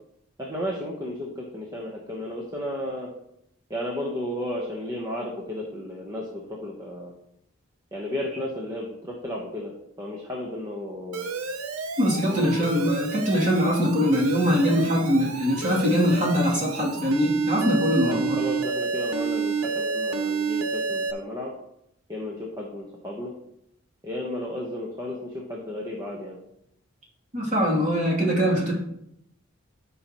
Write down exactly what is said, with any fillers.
احنا ماشي ممكن نشوف كابتن هشام يحكمنا، بس انا يعني برضه هو عشان ليه معارف وكده في ال- الناس بتروح له، ف- يعني بيعرف ناس اللي هي بتروح تلعب وكده، فمش حابب انه. بس كابتن هشام كابتن هشام يعرفنا كلنا، يعني يوم ما هيجنن حد يعني مش عارف يجنن حد على حساب حد، فاهمني؟ يعرفنا يا كلنا عم والله. خلاص احنا كده معانا الحكم، يا اما نجيب الكابتن بتاع الملعب، يا اما نشوف حد من صحابنا، يا اما لو أزمت خالص نشوف حد غريب عادي يعني. لا فعلا هو كده كده مش